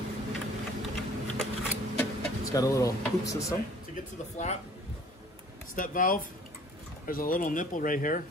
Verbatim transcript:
It's got a little hoop system. To get to the flap, step valve, there's a little nipple right here.